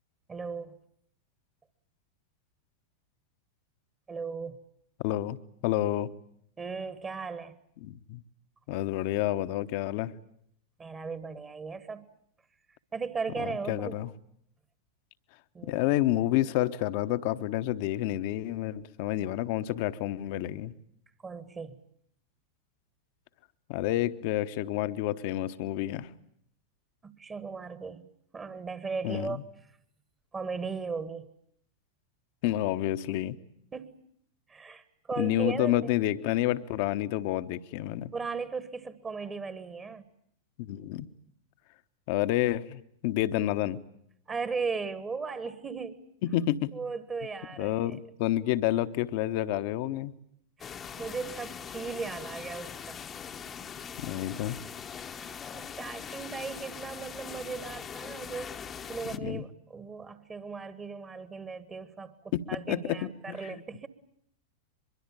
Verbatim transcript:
Hello. Hello. Hello. Hello. हम्म, क्या हाल है? बस बढ़िया, आप बताओ क्या हाल है। मेरा भी बढ़िया ही है सब। वैसे कर क्या रहे और हो क्या कर तुम? रहे हो। यार एक हम्म, मूवी सर्च कर रहा था, काफी टाइम से देख नहीं थी, मैं समझ नहीं पा रहा कौन से प्लेटफॉर्म में मिलेगी। कौन सी? अरे एक अक्षय कुमार की बहुत फेमस मूवी है। अक्षय कुमार की? हाँ, डेफिनेटली वो हम्म। कॉमेडी ही होगी। ऑब्वियसली। कौन सी न्यू है तो मैं वैसे? उतनी देखता नहीं, बट पुरानी तो बहुत देखी है मैंने। पुरानी तो उसकी सब कॉमेडी वाली ही है। हम्म। अरे दे दनादन। अरे, वो वाली। वो तो यार तो है। सुन के डायलॉग के फ्लैशबैक आ गए होंगे। मुझे सब फील याद आ गया उसका। नहीं तो। स्टार्टिंग का ही कितना मतलब मजेदार था ना, जो वो लोग अपनी हम्म। वो अक्षय कुमार की जो मालकिन रहती है उसका कुत्ता किडनैप कर लेते हैं।